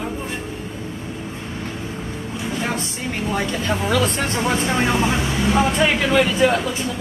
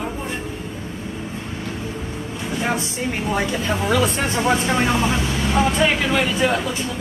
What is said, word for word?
without seeming like it, have a real sense of what's going on behind. I'll tell you a good way to do it. Look in the